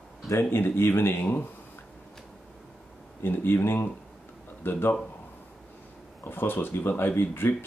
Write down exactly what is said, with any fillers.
Then in the evening, in the evening, the dog, of course, was given I V drip